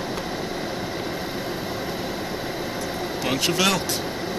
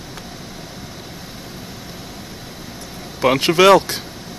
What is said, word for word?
Bunch of elk.